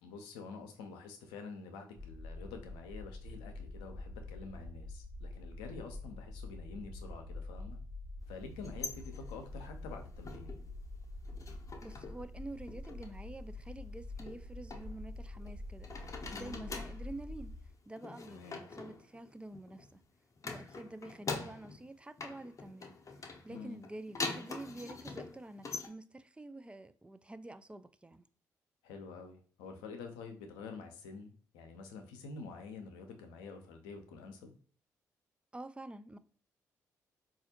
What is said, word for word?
بُصّي، هو أنا أصلًا لاحظت فعلًا إن بعد ال الرياضة الجماعية باشتهي الأكل كده وباحب أتكلّم مع الناس، لكن الجري أصلًا باحسّه بينيّمني بسرعة كده فاهمة؟ فليه الجماعية بتدّي طاقة أكتر حتى بعد التمرين؟ بُص، هو لإنه الرياضيات الجماعية بتخلّي الجسم يفرز هرمونات الحماس كده، زي مثلًا الأدرينالين، ده بقى بي بيخلّي التفاعل كده والمنافسة، وأكيد ده بيخلّيك بقى نشيط حتى بعد التمرين، لكن إمم، الجري الهادي بيركّز أكتر على النفس المسترخي وه وتهدّي أعصابك يعني. حلو أوي. هو الفرق ده طيب بيتغيّر مع السِن؟ يعني مثلًا في سِن معيّن الرياضة الجماعية والفردية بتكون أنسب؟ آه فعلًا،